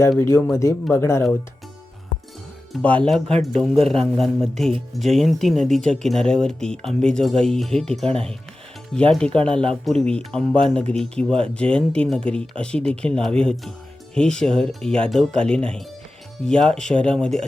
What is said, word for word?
या व्हिडिओमध्ये बघणार आहोत। बालाघाट डोंगर रांगांमध्ये जयंती नदीच्या किनाऱ्यावरती अंबेजोगाई हे ठिकाण आहे। या ठिकाणाला पूर्वी अंबानगरी किंवा जयंती नगरी अशी देखील नावे होती। हे शहर यादवकालीन आहे। या शहरामध्ये